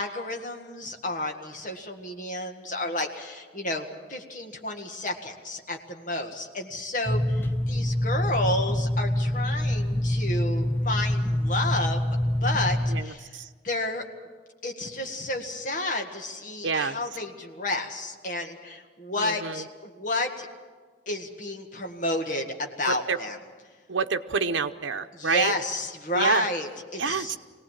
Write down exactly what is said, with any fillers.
algorithms on these social mediums are like, you know, fifteen, twenty seconds at the most. And so these girls are trying to find love, but Yes. they're it's just so sad to see Yeah. how they dress and what Mhm. what is being promoted What about they're them. what they're putting out there, right? Yes, Yeah. right. It's Yes.